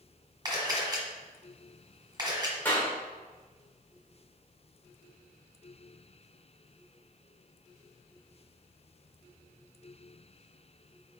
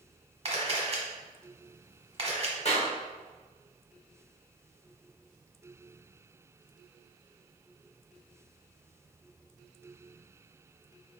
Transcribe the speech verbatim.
(no speech)